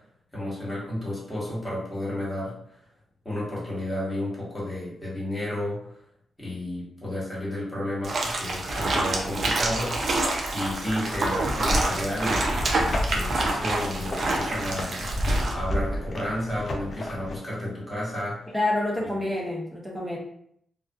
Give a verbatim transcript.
emocional con tu esposo para poderme dar una oportunidad y un poco de, de dinero y poder salir del problema porque es algo complicado. Y sí, que es real, empiezan a, a hablar de cobranza, cuando empiezan a buscarte en tu casa. Claro, no te conviene, no te conviene.